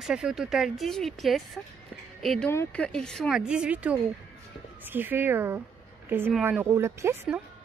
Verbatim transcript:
Ça fait au total dix-huit pièces et donc ils sont à dix-huit euros. Ce qui fait euh, quasiment un euro la pièce, non?